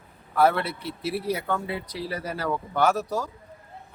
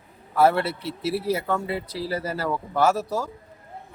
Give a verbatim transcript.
ఆవిడకి తిరిగి అకామిడేట్ చేయలేదనే ఒక బాధతో